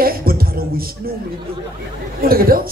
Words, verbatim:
Betara Wisnu. Mulai gede.